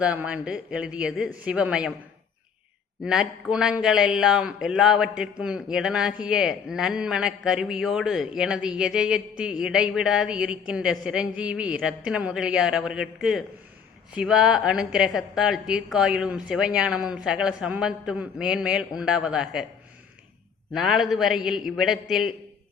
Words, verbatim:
ஆம் ஆண்டு எழுதியது சிவமயம். நற்குணங்களெல்லாம் எல்லாவற்றிற்கும் இடனாகிய நன்மனக் கருவியோடு எனது இதயத்து இடைவிடாது இருக்கின்ற சிரஞ்சீவி ரத்தின முதலியார் அவர்களுக்கு சிவா அனுக்கிரகத்தால் தீர்க்காயுளும் சிவஞானமும் சகல சம்பத்தும் மேன்மேல் உண்டாவதாக. நாளது வரையில் இவ்விடத்தில்